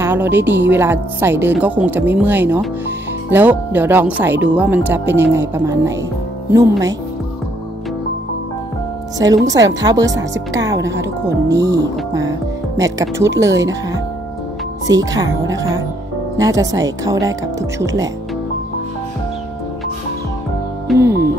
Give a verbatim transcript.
เท้าเราได้ดีเวลาใส่เดินก็คงจะไม่เมื่อยเนาะแล้วเดี๋ยวลองใส่ดูว่ามันจะเป็นยังไงประมาณไหนนุ่มไหมใส่ลุงใส่รองเท้าเบอร์สามสิบเก้านะคะทุกคนนี่ออกมาแมทกับชุดเลยนะคะสีขาวนะคะน่าจะใส่เข้าได้กับทุกชุดแหละอืม